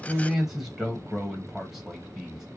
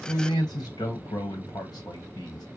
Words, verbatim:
Advances don't grow in parks like these.